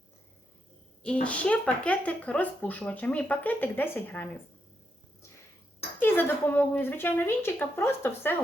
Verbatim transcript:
І ще пакетик розпушувача. Мій пакетик десять грамів. І за допомогою звичайного вінчика просто все